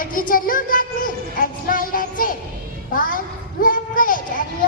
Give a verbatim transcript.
The teacher looked at me and smiled and said, "Paul, you have courage and you